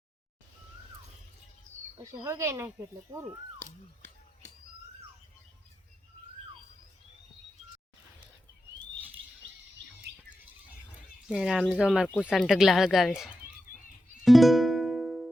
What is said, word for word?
પછી હળગાઈ નાખ્યું એટલે પૂરું. રામ જો અમારે કુસાન ઢગલા હળગાવે છે.